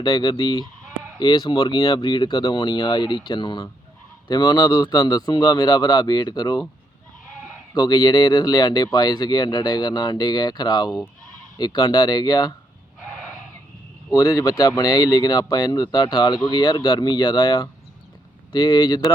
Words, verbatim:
Tiger ਦੀ ਇਸ ਮੁਰਗੀ ਨਾਲ ਬਰੀਡ ਕਦੋਂ ਆਉਣੀ ਆ ਜਿਹੜੀ ਚੰਨੋਣਾ, ਤੇ ਮੈਂ ਉਹਨਾਂ ਦੋਸਤਾਂ ਨੂੰ ਦੱਸੂਗਾ। ਮੇਰਾ ਭਰਾ ਵੇਟ ਕਰੋ, ਕਿਉਂਕਿ ਜਿਹੜੇ ਇਹਦੇ ਥੱਲੇ ਆਂਡੇ ਪਾਏ ਸੀਗੇ ਅੰਡਾ ਟਾਈਗਰ ਨਾਲ ਆਂਡੇ ਗਏ ਖਰਾਬ ਹੋ, ਇੱਕ ਆਂਡਾ ਰਹਿ ਗਿਆ ਉਹਦੇ 'ਚ ਬੱਚਾ ਬਣਿਆ ਹੀ, ਲੇਕਿਨ ਆਪਾਂ ਇਹਨੂੰ ਦਿੱਤਾ ਠਾਲ, ਕਿਉਂਕਿ ਯਾਰ ਗਰਮੀ ਜ਼ਿਆਦਾ ਆ। ਤੇ ਜਿੱਧਰ